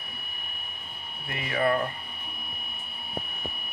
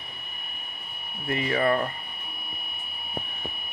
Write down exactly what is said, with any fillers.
the uh,